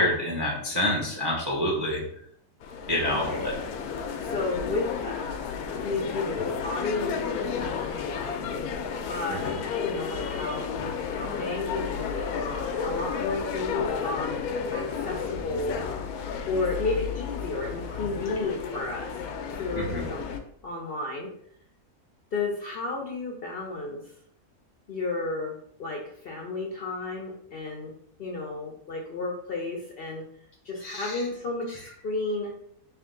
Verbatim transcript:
In that sense, absolutely. You know, but So we need you to define, you know, uh, you know, about making a lot more things um, accessible or make it easier and convenient for us through you Mhm. know, online. Does how do you balance your like family time and you know like workplace and just having so much screen